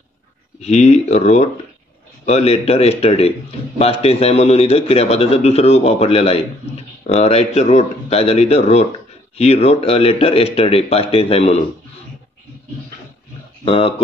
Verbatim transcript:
He wrote a letter yesterday. Past tense आहे म्हणून इथं क्रियापदाचं दुसरं रूप वापरलेलं आहे. राईटचं रोट काय झालं इथं road. He wrote a letter yesterday past tense आहे म्हणून.